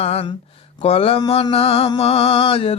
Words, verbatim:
কলম নামাজ